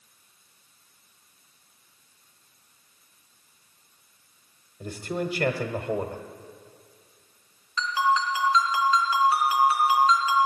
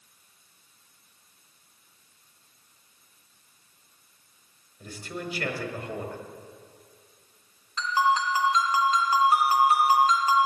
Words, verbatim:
It is too enchanting to hold it.